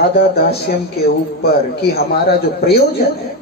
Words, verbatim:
राधा दास्यम के ऊपर कि हमारा जो प्रयोजन है